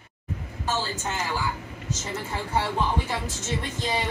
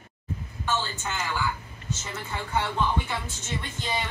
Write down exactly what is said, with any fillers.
Into Shimmer Coco, what are we going to do with you?